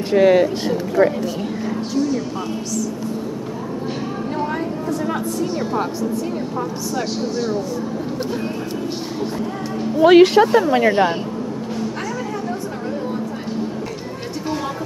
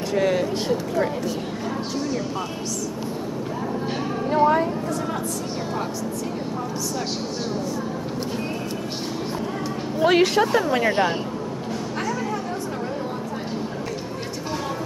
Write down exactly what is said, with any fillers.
Brittany. Junior Pops. You know why? Because they're not Senior Pops, and Senior Pops suck because they're old. Well, you shut them when you're done.